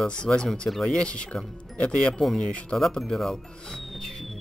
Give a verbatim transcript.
Возьмем те два ящичка. Это я помню, еще тогда подбирал.